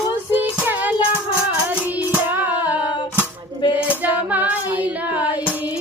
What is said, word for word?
खुशी के लहरिया बेजमाई लाई।